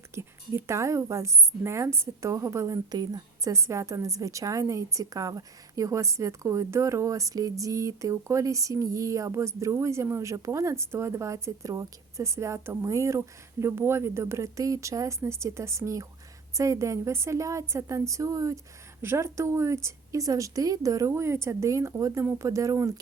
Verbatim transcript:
Вітаю вас з Днем Святого Валентина. Це свято незвичайне і цікаве. Його святкують дорослі, діти, у колі сім'ї або з друзями вже понад сто двадцять років. Це свято миру, любові, доброти, чесності та сміху. В цей день веселяться, танцюють, жартують і завжди дарують один одному подарунки.